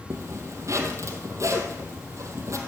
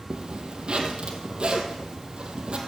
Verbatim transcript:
(no speech)